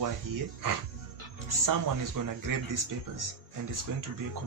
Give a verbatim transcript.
We're here. Someone is going to grab these papers and it's going to be a